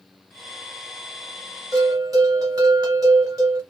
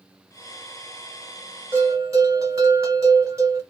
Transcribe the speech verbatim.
(no speech)